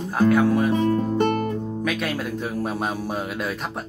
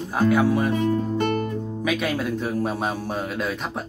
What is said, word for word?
à, cái âm mấy cây mà thường thường mà mà, mà đời thấp á,